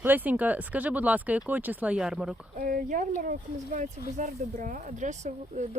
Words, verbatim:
Лесенька, скажи, будь ласка, якого числа ярмарок? Ярмарок називається Базар добра, адреса